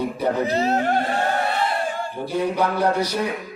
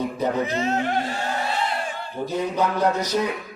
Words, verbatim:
যদি এই বাংলাদেশে